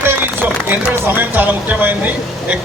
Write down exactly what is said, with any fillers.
ఎందుకంటే సమయం చాలా ముఖ్యమైనది.